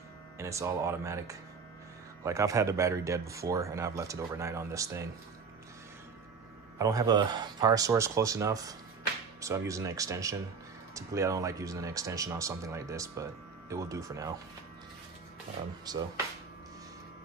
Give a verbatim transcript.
and it's all automatic. Like, I've had the battery dead before and I've left it overnight on this thing. I don't have a power source close enough, so I'm using an extension. Typically, I don't like using an extension on something like this, but it will do for now. Um, so